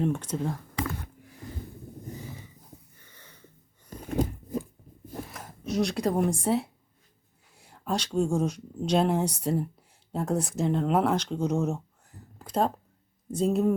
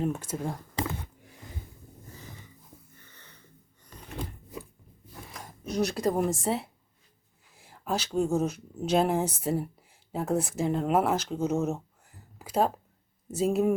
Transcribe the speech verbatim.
Bakacağım. Üçüncü kitabım ise Aşk ve Gurur. Jane Austen'in yaklaşık derler olan Aşk ve Gurur'u. Bu kitap zengin